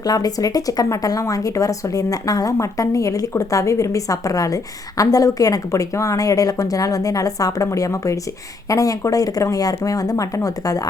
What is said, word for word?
அப்படி சொல்லிட்டு சிக்கன் மட்டன்லாம் வாங்கிட்டு வர சொல்லியிருந்தேன். நான்லாம் மட்டன் எழுதி கொடுத்தாவே விரும்பி சாப்பிட்றாள், அந்தளவுக்கு எனக்கு பிடிக்கும். ஆனால் இடையில கொஞ்ச நாள் வந்து என்னால் சாப்பிட முடியாமல் போயிடுச்சு. ஏன்னா என் கூட இருக்கிறவங்க யாருக்குமே வந்து மட்டன் ஒத்துக்காது.